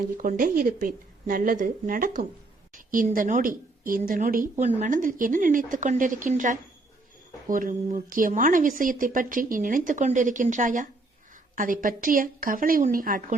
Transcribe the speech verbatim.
வாங்கிக் கொண்டே இருப்பேன். நல்லது நடக்கும். இந்த நொடி இந்த நொடி உன் மனதில் என்ன நினைத்துக் கொண்டிருக்கின்றாய்? ஒரு முக்கியமான விஷயத்தை பற்றி நீ நினைத்துக் கொண்டிருக்கின்றாயா? அதை பற்றிய கவலை உன்னை ஆட்கொண்டு